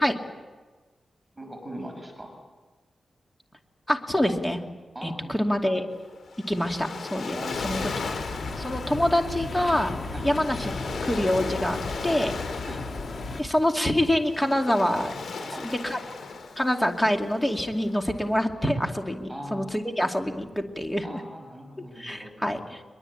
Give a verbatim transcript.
はい。お車ですか？あ、そうですね。えっと、あ車で行きました。そういえば、その時。その友達があ、はい。山梨に来る用事があって、はい。で、そのついでに金沢でか、金沢帰るので一緒に乗せてもらって遊びに、そのついでにあ遊びに行くっていう。あ、ああ、なるほど、なるほど。はい。はい。